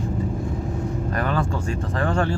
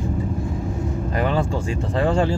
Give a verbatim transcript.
Ahí van las cositas, ahí va saliendo.